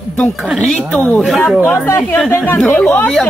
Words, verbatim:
Don Carlito. La cosa es que yo tenga negocio.